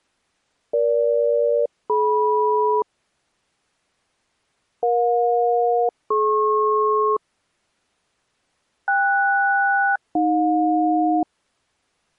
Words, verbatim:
(no speech)